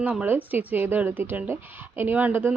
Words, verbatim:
നമ്മൾ സ്റ്റിച്ച് ചെയ്ത് എടുത്തിട്ടുണ്ട്. ഇനി വേണ്ടത്